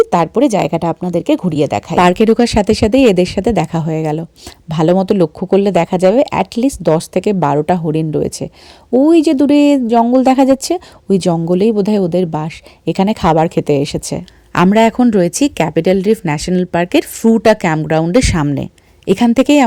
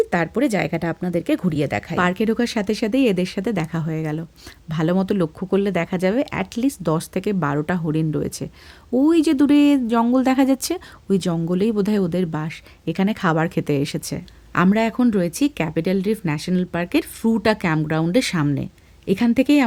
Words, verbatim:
তারপরে জায়গাটা আপনাদেরকে ঘুরিয়ে দেখাই। পার্কে ঢোকার সাথে সাথেই এদের সাথে দেখা হয়ে গেল। ভালো মতো লক্ষ্য করলে দেখা যাবে অ্যাটলিস্ট দশ থেকে বারোটা হরিণ রয়েছে। ওই যে দূরে জঙ্গল দেখা যাচ্ছে, ওই জঙ্গলেই বোধহয় ওদের বাস, এখানে খাবার খেতে এসেছে। আমরা এখন রয়েছি ক্যাপিটাল রিফ ন্যাশনাল পার্কের ফ্রুটা ক্যাম্পগ্রাউন্ডের সামনে। এখান থেকেই